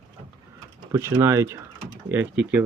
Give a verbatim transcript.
починають, як тільки